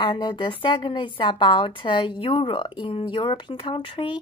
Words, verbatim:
and the second is about uh, euro in European country.